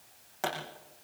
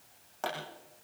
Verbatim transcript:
(no speech)